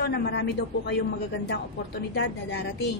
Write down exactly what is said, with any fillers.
na marami daw po kayong magagandang oportunidad na darating.